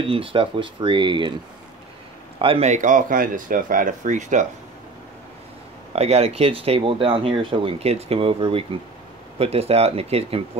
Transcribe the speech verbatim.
and stuff was free, and I make all kinds of stuff out of free stuff. I got a kids table down here, so when kids come over we can put this out and the kids can play.